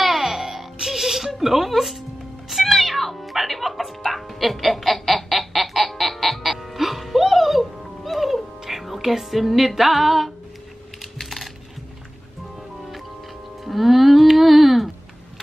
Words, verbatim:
너무 싫어요. 빨리 먹고 싶다. 오, 오, 잘 먹겠습니다. 음.